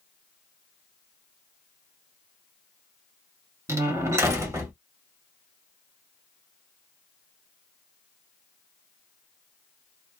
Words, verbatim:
(no speech)